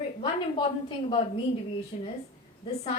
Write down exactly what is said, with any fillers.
One important thing about mean deviation is the sign